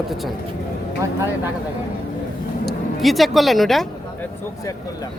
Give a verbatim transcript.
কত চান? কি চেক করলেন ওটা? চোখ চেক করলাম।